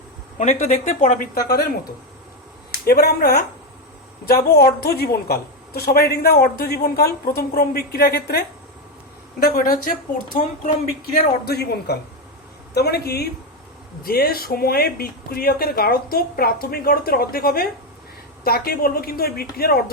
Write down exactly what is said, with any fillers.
অনেকটা দেখতে পরাবৃত্তাকারের মতো। এবার আমরা যাব অর্ধ জীবনকাল। তো সবাই হেডিং দাও অর্ধ জীবনকাল প্রথম ক্রম বিক্রিয়ার ক্ষেত্রে। দেখো এটা হচ্ছে প্রথম ক্রম বিক্রিয়ার অর্ধ জীবনকাল। তার মানে কি, যে সময়ে বিক্রিয়কের গাঢ়ত্ব প্রাথমিক গাঢ়ত্বের অর্ধেক হবে তাকে বলবো কিন্তু ওই বিক্রিয়ার অর্ধ